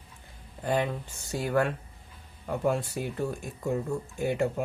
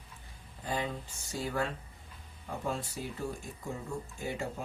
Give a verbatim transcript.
and C one upon C two equal to eight upon